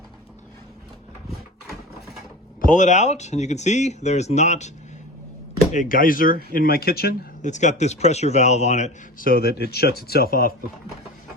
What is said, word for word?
Pull it out and you can see there's not a geyser in my kitchen. It's got this pressure valve on it so that it shuts itself off